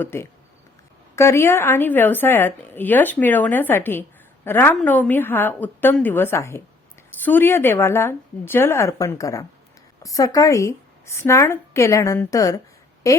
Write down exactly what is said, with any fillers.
होते. करिअर आणि व्यवसायात यश मिळवण्यासाठी रामनवमी हा उत्तम दिवस आहे. सूर्यदेवाला जल अर्पण करा. सकाळी स्नान केल्यानंतर